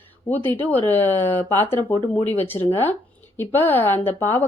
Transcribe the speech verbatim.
ஊற்றிட்டு ஒரு பாத்திரம் போட்டு மூடி வச்சுருங்க. இப்போ அந்த பாவை